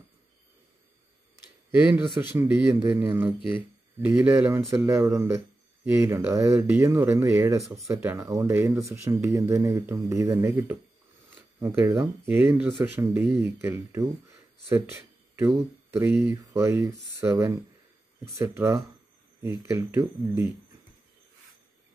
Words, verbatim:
A intersection D എന്ത് തന്നെയാണെന്ന് നോക്കിയേ. ഡിയിലെ എലമെൻറ്റ്സ് എല്ലാം ഇവിടെ ഉണ്ട്, എയിലുണ്ട്. അതായത് ഡി എന്ന് പറയുന്നത് എയുടെ സബ്സെറ്റാണ്. അതുകൊണ്ട് എ ഇൻ്റർസെക്ഷൻ ഡി എന്ത് തന്നെ കിട്ടും? ഡി തന്നെ കിട്ടും. നമുക്ക് എഴുതാം A intersection D equal to set to three five seven etcetera equal to D.